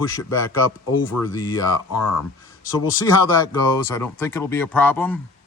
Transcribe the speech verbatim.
push it back up over the uh, arm. So we'll see how that goes. I don't think it'll be a problem.